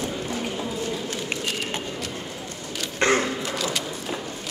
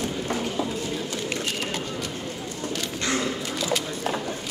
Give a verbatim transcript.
(no speech)